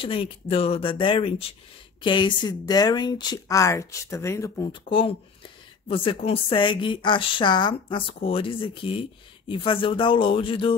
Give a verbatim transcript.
link do, da Darent, que é esse darent art, tá vendo? .com, você consegue achar as cores aqui e fazer o download do